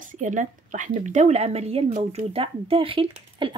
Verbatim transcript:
يلا راح نبداو العمليه الموجوده داخل